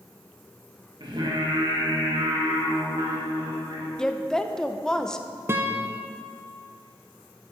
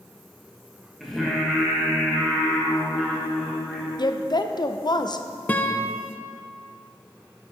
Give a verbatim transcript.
You bet there was.